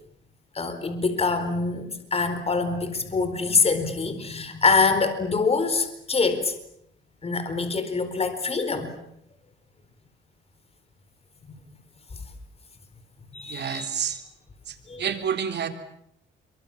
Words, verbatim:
Uh, it becomes an Olympic sport recently, and those kids n- make it look like freedom. Yes. Skateboarding has